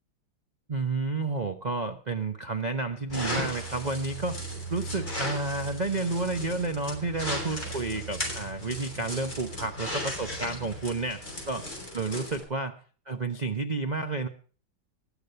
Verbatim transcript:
อืมโอ้โฮก็เป็นคำแนะนำที่ดีมากเลยครับวันนี้ก็รู้สึกอ่าได้เรียนรู้อะไรเยอะเลยเนาะที่ได้มาพูดคุยกับอ่าวิธีการเริ่มปลูกผักแล้วก็ประสบการณ์ของคุณเนี่ยก็เอ่อรู้สึกว่าเออเป็นสิ่งที่ดีมากเลย